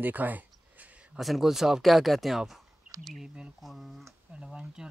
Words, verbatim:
दिखाएं। हसन कुल साहब क्या कहते हैं आप? जी बिल्कुल एडवेंचर